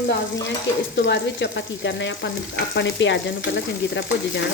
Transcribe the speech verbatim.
ਦੱਸਦੇ ਹਾਂ ਕਿ ਇਸ ਤੋਂ ਬਾਅਦ ਵਿੱਚ ਆਪਾਂ ਕੀ ਕਰਨਾ ਹੈ। ਆਪਾਂ ਆਪਾਂ ਨੇ ਪਿਆਜ਼ਾਂ ਨੂੰ ਪਹਿਲਾਂ ਚੰਗੀ ਤਰ੍ਹਾਂ ਭੁੱਜ ਜਾਣਾ।